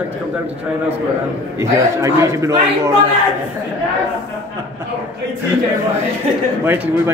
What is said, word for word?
To come down to train us, but um, yes, I need him in all more. Michael, we